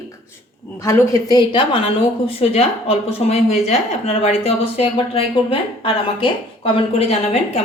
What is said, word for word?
ভালো খেতে, এটা বানানোও খুব সোজা, অল্প সময় হয়ে যায়। আপনারা বাড়িতে অবশ্যই একবার ট্রাই করবেন আর আমাকে কমেন্ট করে জানাবেন কেমন